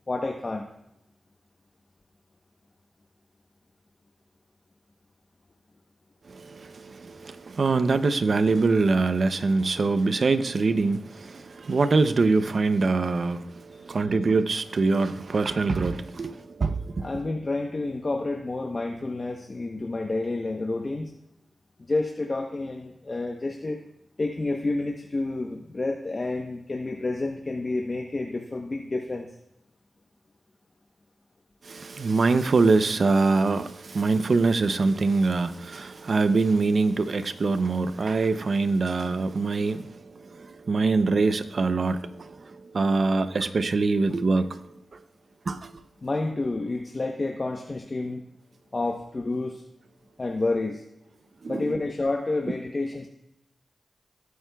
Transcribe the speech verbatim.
what I can't. Uh, that is valuable uh, lesson. So, besides reading, what else do you find uh, contributes to your personal growth? I've been trying to incorporate more mindfulness into my daily li- routines. Just talking and uh, just uh, taking a few minutes to breath and can be present can be make a diff- big difference. Mindful is uh, mindfulness is something uh, I've been meaning to explore more. I find uh, my mind race a lot, uh, especially with work. Mine too. It's like a constant stream of to dos and worries. But even a short uh, meditation